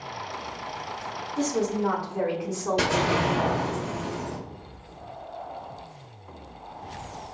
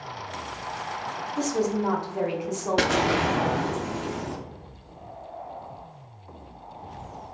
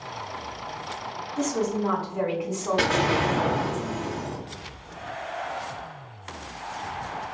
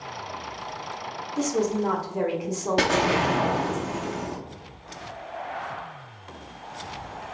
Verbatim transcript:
This was not very consoling.